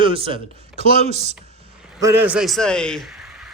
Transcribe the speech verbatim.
two oh seven. Close, but as they say,